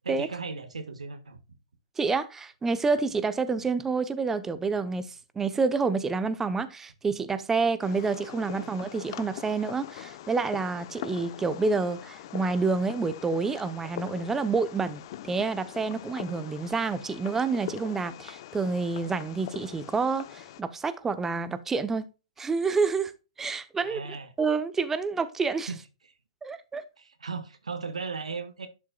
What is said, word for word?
Thế chị có hay đạp xe thường xuyên không? Chị á, ngày xưa thì chị đạp xe thường xuyên thôi, chứ bây giờ kiểu bây giờ ngày ngày xưa cái hồi mà chị làm văn phòng á thì chị đạp xe, còn bây giờ chị không làm văn phòng nữa thì chị không đạp xe nữa. Với lại là chị kiểu bây giờ ngoài đường ấy, buổi tối ở ngoài Hà Nội nó rất là bụi bẩn, thế đạp xe nó cũng ảnh hưởng đến da của chị nữa nên là chị không đạp. Thường thì rảnh thì chị chỉ có đọc sách hoặc là đọc truyện thôi. Vẫn À. ừ, chị vẫn đọc truyện. Không, không, thực ra là em em